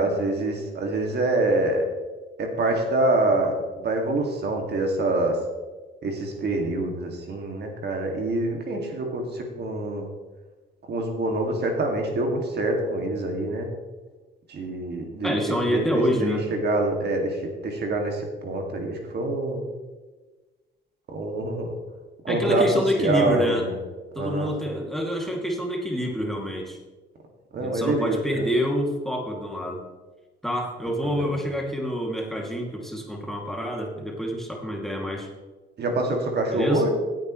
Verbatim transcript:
Às vezes, às vezes é, é parte da, da evolução ter essas, esses períodos assim, né, cara? E o que a gente viu acontecer com, com os bonobos certamente deu muito certo com eles aí, né? De, É, de, eles estão de, aí até deles hoje, terem né? chegado, é, de che- ter chegado nesse ponto aí. Acho que foi um, um, um É aquela contrato questão do equilíbrio, social aí, né? né? Todo mundo Aham. tem. Eu acho que é uma questão do equilíbrio, realmente. A Não, gente mas só não pode beleza, perder cara. o foco de um lado. Tá, eu vou, eu vou chegar aqui no mercadinho, que eu preciso comprar uma parada, e depois a gente troca uma ideia mais. Já passou com o seu cachorro Beleza? hoje?